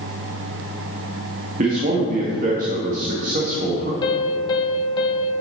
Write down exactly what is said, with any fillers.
It is one of the effects of a successful hunt.